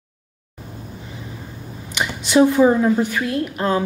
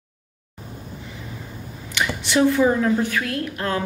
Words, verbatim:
So for number three, um,